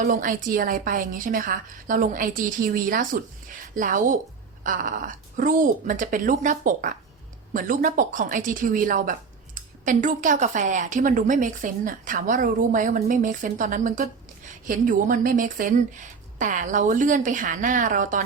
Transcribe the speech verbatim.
เราลง ไอ จี อะไรไปอย่างงี้ใช่ไหมคะเราลง ไอ จี ที วี ล่าสุดแล้วรูปมันจะเป็นรูปหน้าปกอะเหมือนรูปหน้าปกของ ไอ จี ที วี เราแบบเป็นรูปแก้วกาแฟที่มันดูไม่ make sense อะถามว่าเรารู้ไหมว่ามันไม่ make sense ตอนนั้นมันก็เห็นอยู่ว่ามันไม่ make sense แต่เราเลื่อนไปหาหน้าเราตอน